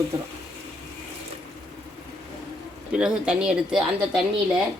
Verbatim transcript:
ஊற்றுறோம். பிறகு தண்ணி எடுத்து அந்த தண்ணியில்